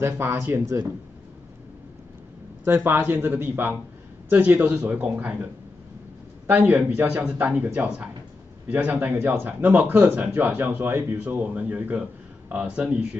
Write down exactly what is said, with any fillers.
再发现这里，再发现这个地方，这些都是所谓公开的。单元比较像是单一个教材，比较像单一个教材。那么课程就好像说，哎，比如说我们有一个呃生理学。